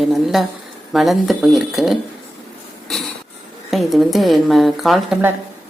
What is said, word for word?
நல்லா வளர்ந்து போயிருக்கு. இப்போ இது வந்து நம்ம கால் டம்ளர்